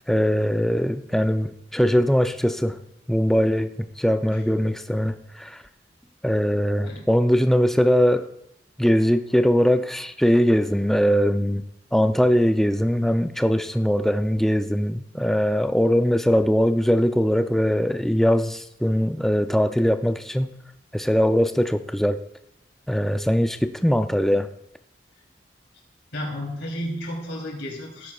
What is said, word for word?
Ee, yani şaşırdım açıkçası Mumbai'ye şey yapmaya, görmek istemene. Ee, onun dışında mesela gezecek yer olarak şeyi gezdim. Ee, Antalya'yı gezdim. Hem çalıştım orada hem gezdim. Ee, oranın mesela doğal güzellik olarak ve yazın e, tatil yapmak için mesela orası da çok güzel. Ee, sen hiç gittin mi Antalya'ya? Ya Antalya'yı çok fazla gezme fırsatım